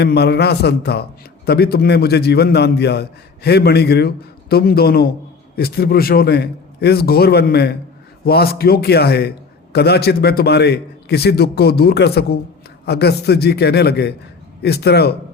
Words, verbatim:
मरणासन था, तभी तुमने मुझे जीवन दान दिया है। हे मणिग्रीव, तुम दोनों स्त्री पुरुषों ने इस घोर वन में वास क्यों किया है? कदाचित मैं तुम्हारे किसी दुख को दूर कर सकूं। अगस्त्य जी कहने लगे, इस तरह